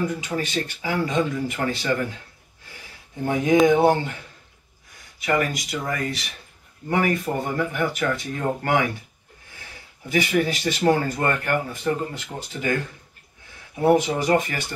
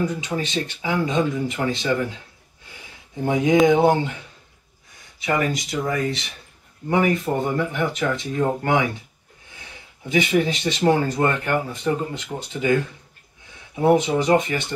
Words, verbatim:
one hundred twenty-six and one hundred twenty-seven in my year-long challenge to raise money for the mental health charity York Mind. I've just finished this morning's workout and I've still got my squats to do, and also I was off yesterday